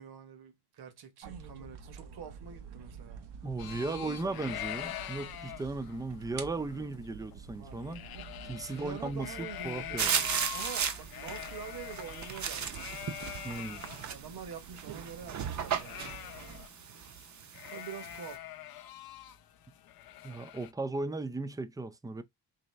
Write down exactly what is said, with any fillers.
Yani gerçekçi kamera çok tuhafıma gitti mesela. O V R oyununa benziyor. Yok hiç denemedim ama V R'a uygun gibi geliyordu sanki bana. P C'de oynanması tuhaf ya. Ama bak mouse klavyeyle de oynanıyor yani. Hmm. Adamlar yapmış, ona göre yapmışlar yani. Biraz tuhaf. Ya, o tarz oyunlar ilgimi çekiyor aslında.